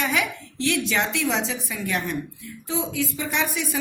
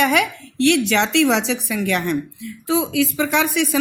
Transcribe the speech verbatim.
है, ये जातिवाचक संज्ञा है। तो इस प्रकार से